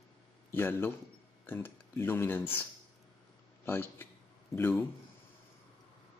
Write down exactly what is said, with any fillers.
yellow and luminance like blue,